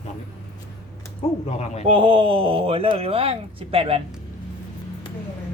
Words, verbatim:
รอบนี้โอ้รอพลังแวนโอ้โหเลิกเลยมั้งสิบแปดแวน